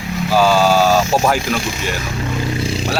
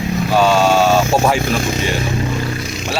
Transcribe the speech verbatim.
uh, pabahay ito ng gobyerno.